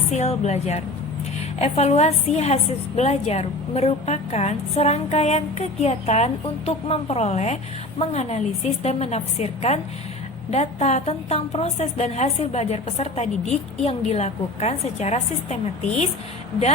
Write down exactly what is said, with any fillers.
hasil belajar. Evaluasi hasil belajar merupakan serangkaian kegiatan untuk memperoleh, menganalisis, dan menafsirkan data tentang proses dan hasil belajar peserta didik yang dilakukan secara sistematis dan